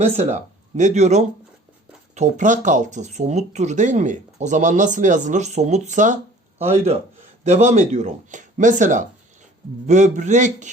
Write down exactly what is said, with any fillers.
Mesela ne diyorum? Toprak altı somuttur değil mi? O zaman nasıl yazılır? Somutsa ayrı. Devam ediyorum. Mesela böbrek